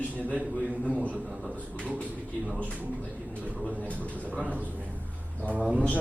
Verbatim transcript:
На сьогоднішній день ви не можете надати свій доказ, який, на вашу думку, необхідний для проведення експертизи. Правильно розумію? На жаль,